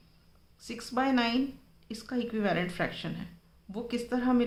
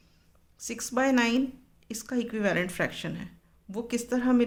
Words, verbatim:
six by nine इसका equivalent fraction है, वो किस तरह मिले